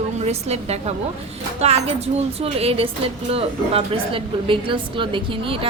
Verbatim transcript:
এবং ব্রেসলেট দেখাবো। তো আগে ঝুল ঝুল এই ব্রেসলেটগুলো বা ব্রেসলেটগুলো বেগলসগুলো দেখিয়ে নিই। এটা